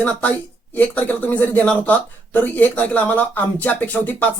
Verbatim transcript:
आता एक तारखेला तुम्ही जरी देणार होतात तर एक तारखेला आम्हाला आमची अपेक्षा होती पाच